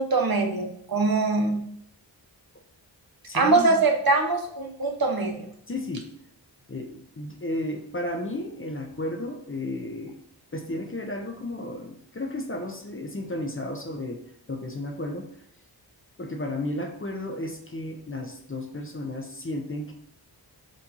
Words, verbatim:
punto medio, como sí. Ambos aceptamos un punto medio. Sí, sí. Eh, eh, para mí el acuerdo eh, pues tiene que ver algo como, creo que estamos eh, sintonizados sobre lo que es un acuerdo, porque para mí el acuerdo es que las dos personas sienten